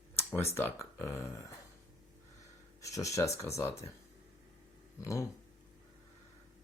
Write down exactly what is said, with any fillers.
Ось так. Що ще сказати? Ну...